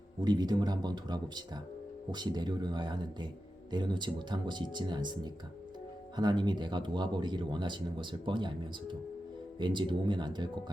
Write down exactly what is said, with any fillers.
우리 믿음을 한번 돌아봅시다. 혹시 내려놓아야 하는데 내려놓지 못한 것이 있지는 않습니까? 하나님이 내가 놓아버리기를 원하시는 것을 뻔히 알면서도 왠지 놓으면 안 될 것 같아요.